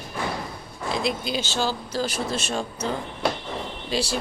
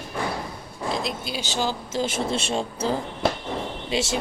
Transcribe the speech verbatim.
এদিক দিয়ে শব্দ, শুধু শব্দ, বেশি